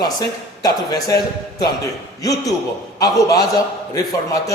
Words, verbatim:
trente-cinq quatre-vingt-seize trente-deux. YouTube, arrobase réformateur.